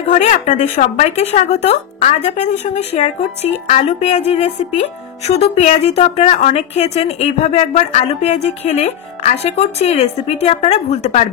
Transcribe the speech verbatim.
ঘরে আপনাদের সবাইকে স্বাগত। আজ আপনাদের সঙ্গে শেয়ার করছি আলু পেঁয়াজির রেসিপি। শুধু পেঁয়াজি তো আপনারা অনেক খেয়েছেন, এইভাবে একবার আলু পেঁয়াজি খেলে আশা করছি এই রেসিপিটি আপনারা ভুলতে পারবেন।